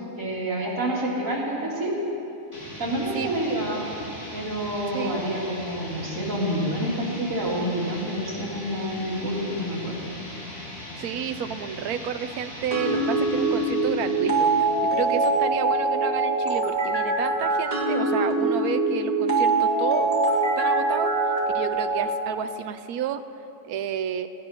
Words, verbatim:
Eh, había estado en un festival en Brasil, también me Sí, había ayudado, pero sí. había como, no sé, dos millones parece que era, o un millón de personas en la- en el público, no me acuerdo. Sí, hizo como un récord de gente. Lo que pasa es que era un concierto gratuito. Yo creo que eso estaría bueno que lo hagan en Chile porque viene tanta gente. O sea, uno ve que los conciertos todos están agotados, que yo creo que es algo así masivo. eh,